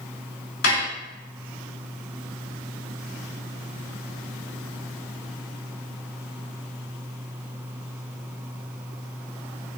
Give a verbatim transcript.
(no speech)